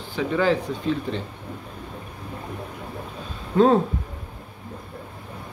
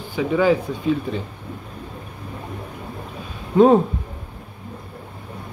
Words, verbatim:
собирается в фильтре. Ну,